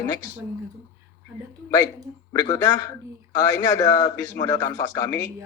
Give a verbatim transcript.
Next. Baik, berikutnya uh, ini ada bisnis model kanvas kami.